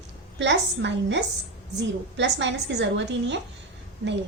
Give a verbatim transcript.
plus minus zero, plus minus की जरूरत ही नहीं है, नहीं